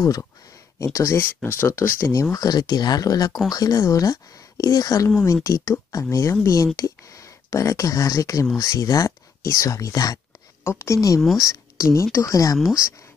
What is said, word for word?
puro. Entonces nosotros tenemos que retirarlo de la congeladora y dejarlo un momentito al medio ambiente para que agarre cremosidad y suavidad. Obtenemos quinientos gramos